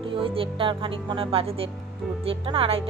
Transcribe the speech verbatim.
ওই দেড়টা খানিক মনে বাজে দেড় দেড়টা না আড়াইটা